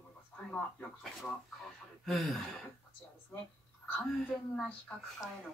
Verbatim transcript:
こんな約束が交わされているこちらですね。完全な非核化への